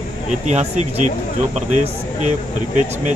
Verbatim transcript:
ऐतिहासिक जीत जो प्रदेश के परिप्रेक्ष्य में